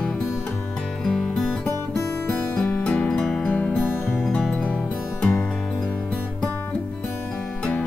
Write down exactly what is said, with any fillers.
(no speech)